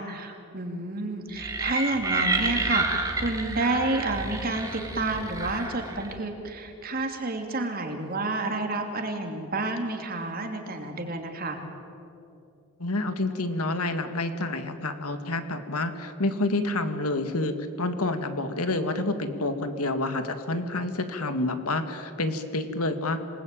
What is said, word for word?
อืมถ้าอย่างงั้นเนี่ยค่ะคุณได้เอ่อมีการติดตามหรือว่าจดบันทึกค่าใช้จ่ายหรือว่ารายรับอะไรอย่างงี้บ้างไหมคะในแต่ละเดือนน่ะค่ะอาเอาจริงๆเนาะรายรับรายจ่ายอะค่ะเราแทบแบบว่าไม่ค่อยได้ทำเลยคือตอนก่อนน่ะบอกได้เลยว่าถ้าเผื่อเป็นตัวคนเดียวอะค่ะจะค่อนข้างที่จะทำแบบว่าเป็น strict เลยว่า